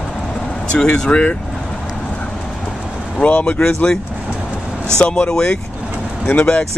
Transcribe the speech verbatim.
To his rear, Roma Grizzly, somewhat awake in the backseat.